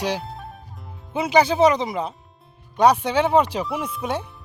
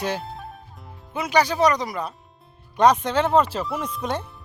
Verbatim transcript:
কোন ক্লাসে পড়ো তোমরা? ক্লাস সেভেনে পড়ছো? কোন স্কুলে?